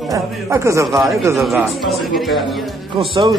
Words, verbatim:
É, a coisa vai, a coisa vai. Com saúde.